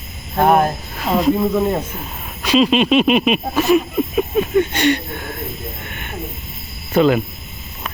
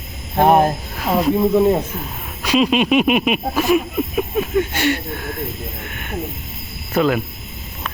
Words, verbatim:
high আমার বিনোদনে আছে চলেন